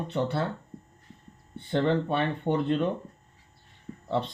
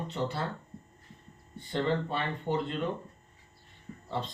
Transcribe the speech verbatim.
चौथा seven point four zero